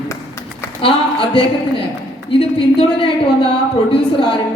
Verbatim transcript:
ആ അദ്ദേഹത്തിന് ഇത് പിന്തുണനായിട്ട് വന്ന ആ പ്രൊഡ്യൂസർ ആരുണ്ട്?